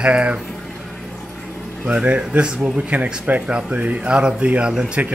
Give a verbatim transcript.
have, but it, this is what we can expect out the out of the uh, lenticular